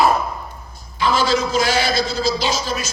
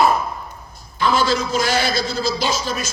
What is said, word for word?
আমাদের উপরে এক দশটা